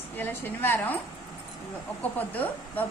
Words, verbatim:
ఇలా శనివారం ఒక్క పొద్దు